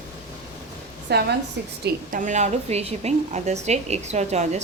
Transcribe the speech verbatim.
seven sixty. Tamil Nadu free shipping, other state extra charges